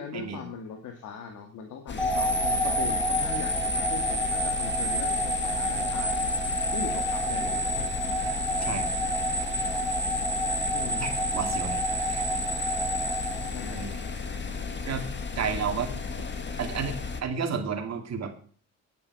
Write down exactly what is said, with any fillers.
แล้วด้วยความมันรถไฟฟ้าเนาะมันต้องทำให้เบาประตูค่อนข้างใหญ่นะซึ่งผมน่าจะคอนเซิร์นเรื่องของสายไฟฟ้าที่อยู่กับขับเลยใช่หวาดเสียวเลยก็ใจเราก็อันอันอันนี้ก็ส่วนตัวนะมันคือแบบ